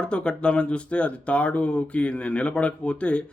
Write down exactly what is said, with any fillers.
తాడుతో కడదామని చూస్తే అది తాడుకి నిలబడకపోతే